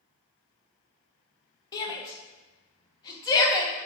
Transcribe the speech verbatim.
Damn it! Damn it!